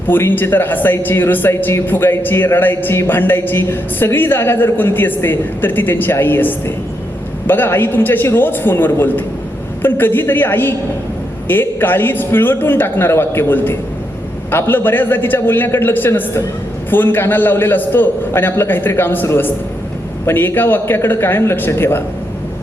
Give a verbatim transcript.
पोरींची तर हसायची, रुसायची, फुगायची, रडायची, भांडायची सगळी जागा जर कोणती असते तर ती त्यांची आई असते. बघा, आई तुमच्याशी रोज फोनवर बोलते, पण कधीतरी आई एक काळीच पिळवटून टाकणारं वाक्य बोलते. आपलं बऱ्याचदा तिच्या बोलण्याकडे लक्ष नसतं, फोन कानाला लावलेला असतो आणि आपलं काहीतरी काम सुरू असतं, पण एका वाक्याकडे कायम लक्ष ठेवा.